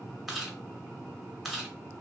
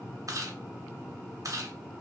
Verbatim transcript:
(no speech)